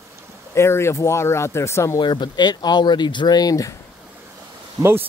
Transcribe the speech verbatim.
area of water out there somewhere, but it already drained most